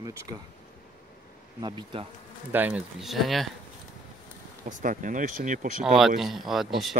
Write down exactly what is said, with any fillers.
Myczka nabita. Dajmy zbliżenie. Ostatnia, no jeszcze nie poszyta. Ładnie, bo jest ładnie.